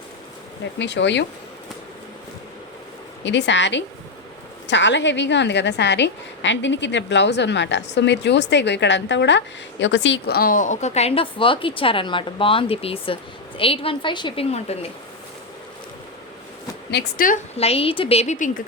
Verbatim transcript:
Let me show you. ఇది శారీ చాలా హెవీగా ఉంది కదా శారీ, అండ్ దీనికి ఇది బ్లౌజ్ అనమాట. సో మీరు చూస్తే ఇక్కడ అంతా కూడా ఒక సీ ఒక కైండ్ ఆఫ్ వర్క్ ఇచ్చారనమాట. బాగుంది piece. Eight one five shipping ఉంటుంది. Next light baby pink